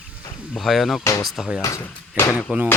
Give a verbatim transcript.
ভয়ানক অবস্থা হয়ে আছে। এখানে কোনো